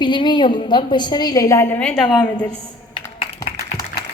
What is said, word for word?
bilimin yolunda başarıyla ilerlemeye devam ederiz.